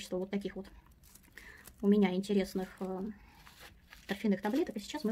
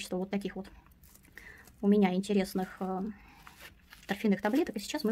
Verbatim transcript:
вот таких вот у меня интересных торфяных таблеток. И сейчас мы